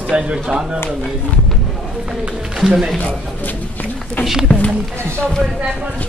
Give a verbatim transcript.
Subscribe your channel and maybe donate our channel.